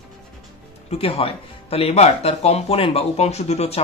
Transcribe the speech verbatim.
two কে হয়, তাহলে এবার তার কম্পোনেন্ট বা উপাংশ দুটো হচ্ছে